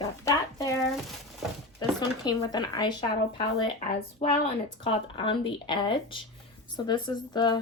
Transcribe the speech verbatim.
got that there. This one came with an eyeshadow palette as well, and it's called On the Edge. So this is the